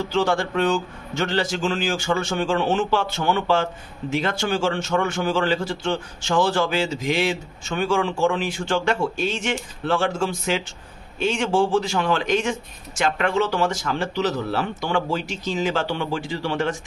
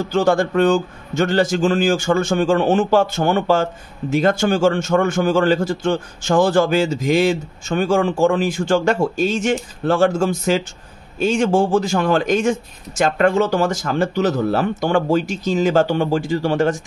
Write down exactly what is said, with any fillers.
সূত্র তাদের প্রয়োগ, জটিল রাশি গুণনীয়ক, সরল সমীকরণ, অনুপাত সমানুপাত, দ্বিঘাত সমীকরণ, সরল সমীকরণ, লেখচিত্র, সহজ অভেদ, ভেদ সমীকরণ, করণী সূচক। দেখো এই যে লগারিদম সেট, এই যে বহুপদী সংখ্যামালা, এই যে চ্যাপ্টারগুলো তোমাদের সামনে তুলে ধরলাম, তোমরা বইটি কিনলে বা তোমরা বইটি যদি তোমাদের কাছে